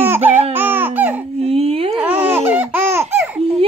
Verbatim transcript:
Bye.